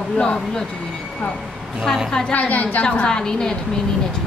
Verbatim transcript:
ပြီးတော့ပြီးတော့ကျွေးတယ်ဟုတ်ခါတစ်ခါကျရင်ကြောင်စာလေးနဲ့ထမင်းလေးနဲ့ကျွေး